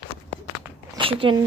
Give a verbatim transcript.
chicken